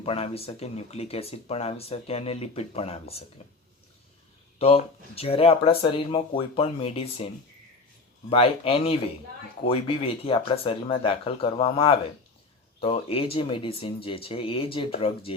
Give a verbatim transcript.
પણ આવી શકે, ન્યુક્લિક એસિડ પણ આવી શકે અને લિપિડ પણ આવી શકે. તો જ્યારે આપણા શરીરમાં કોઈ પણ મેડિસિન બાય એની વે કોઈ બી વેથી આપણા શરીરમાં દાખલ કરવામાં આવે તો એ જે મેડિસિન જે છે, એ જે ડ્રગ જે